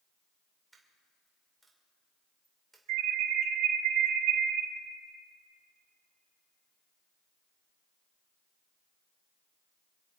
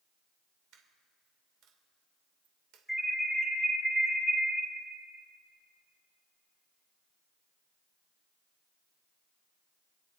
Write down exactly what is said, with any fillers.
(no speech)